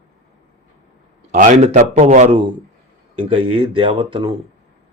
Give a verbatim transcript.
ఆయన తప్ప వారు ఇంకా ఏ దేవతను